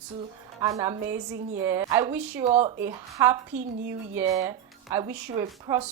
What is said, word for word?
to an amazing year. I wish you all a happy new year. I wish you a prosperous